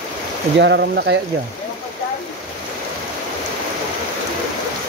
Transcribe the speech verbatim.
Diyan haram na kaya dyan.